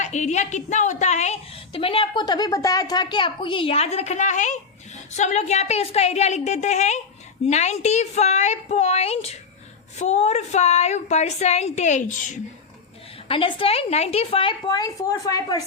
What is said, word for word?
Area कितना होता है, तो मैंने आपको तभी बताया था कि आपको ये याद रखना है। सो हम लोग यहाँ पे इसका एरिया लिख देते हैं ninety five point four five percentage. Understand, ninety five point four five percent